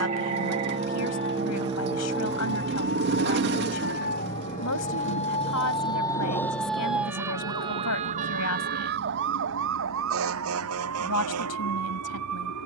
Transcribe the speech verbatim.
that appears improved by the shrill undertones of the children, most of whom had paused in their play to scan the visitors with covert curiosity. They watched the two men intently.